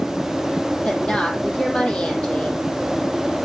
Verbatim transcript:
But not with your money, Angie.